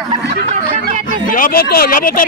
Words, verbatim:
Ya votó, ya votó.